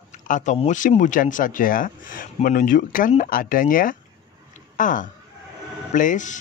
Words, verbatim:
atau musim hujan saja menunjukkan adanya A. Place